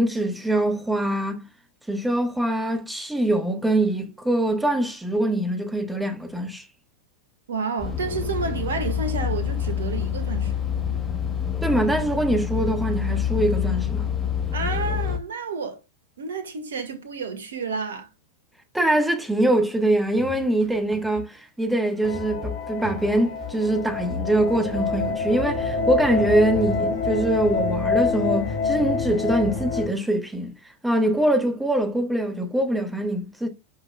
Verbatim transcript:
只需要花只需要花汽油跟一个钻石，如果你赢了就可以得两个钻石。哇哦！但是这么里外里算下来，我就只得了一个钻石。对嘛？但是如果你输了的话，你还输一个钻石呢。啊，那我那听起来就不有趣了。但还是挺有趣的呀，因为你得那个，你得就是把把别人就是打赢，这个过程很有趣。因为我感觉你就是我玩儿的时候，其实你只知道你自己的水平啊，你过了就过了，过不了就过不了，反正你自